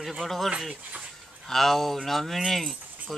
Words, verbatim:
report कर नमिनी